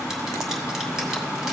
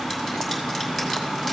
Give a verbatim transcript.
(no speech)